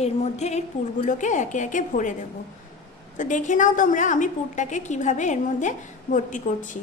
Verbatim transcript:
এর মধ্যে এই পুরগুলোকে একে একে ভরে দেব। তো দেখে নাও তোমরা আমি পুরটাকে কিভাবে এর মধ্যে ভর্তি করছি।